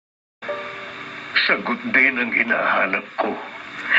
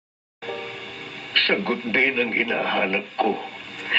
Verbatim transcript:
Sagot din ang hinahanap ko.